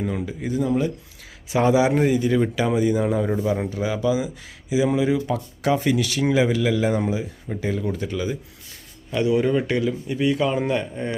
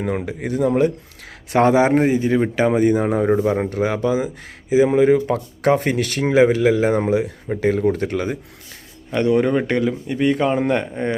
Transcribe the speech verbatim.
ുന്നുണ്ട് ഇത് നമ്മൾ സാധാരണ രീതിയിൽ വിട്ടാൽ മതി എന്നാണ് അവരോട് പറഞ്ഞിട്ടുള്ളത്. അപ്പോൾ ഇത് നമ്മളൊരു പക്ക ഫിനിഷിങ് ലെവലിലല്ല നമ്മൾ വെട്ടുകൾ കൊടുത്തിട്ടുള്ളത്. അത് ഓരോ വെട്ടുകളിലും ഇപ്പോൾ ഈ കാണുന്ന